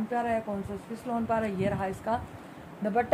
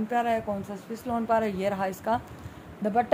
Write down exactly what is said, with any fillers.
प्यारा है, कौन सा स्विस लोन प्यारा। ये रहा इसका दुपट्टा।